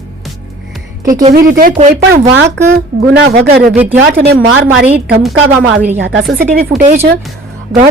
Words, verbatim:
કે કેવી રીતે કોઈ પણ વાંક ગુના વગર વિદ્યાર્થીઓને માર મારી ધમકાવવામાં આવી રહ્યા હતા. CCTV footage